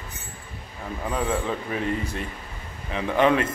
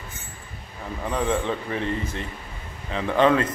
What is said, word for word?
And I know that looked really easy, and the only